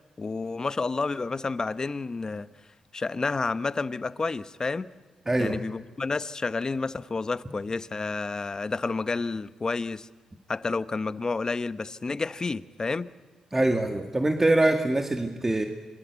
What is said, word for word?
وما شاء الله بيبقى مثلا بعدين آه، شأنها عامة بيبقى كويس، فاهم؟ يعني ايوه. بيبقوا هما ناس شغالين مثلا في وظائف كويسة، دخلوا مجال كويس، حتى لو كان مجموعه قليل بس نجح فيه، فاهم؟ ايوه ايوه. طب انت ايه رايك في الناس اللي بت